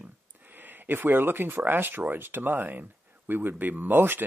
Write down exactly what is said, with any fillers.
If we are looking for asteroids to mine, we would be most